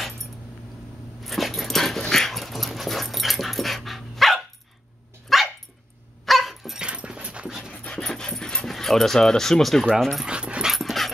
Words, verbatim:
Oh, does uh, does Sumo still growl now?